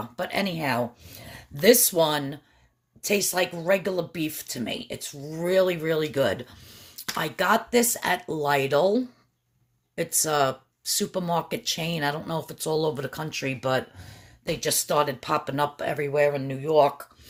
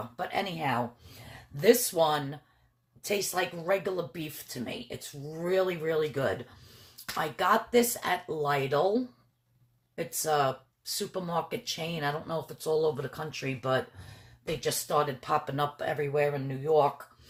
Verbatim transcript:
But anyhow, this one tastes like regular beef to me. It's really, really good. I got this at Lidl. It's a supermarket chain. I don't know if it's all over the country, but they just started popping up everywhere in New York.